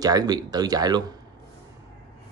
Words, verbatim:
chạy bị tự chạy luôn.